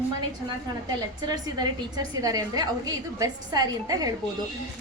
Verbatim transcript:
ತುಂಬಾನೇ ಚೆನ್ನಾಗಿ ಕಾಣುತ್ತೆ. ಲೆಕ್ಚರರ್ಸ್ ಇದ್ದಾರೆ, ಟೀಚರ್ಸ್ ಇದ್ದಾರೆ ಅಂದರೆ ಅವ್ರಿಗೆ ಇದು ಬೆಸ್ಟ್ ಸ್ಯಾರಿ ಅಂತ ಹೇಳ್ಬೋದು.